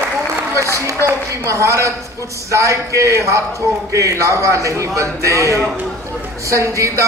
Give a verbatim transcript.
मशीनों की महारत कुछ जायके हाथों के अलावा नहीं बनते। संजीदा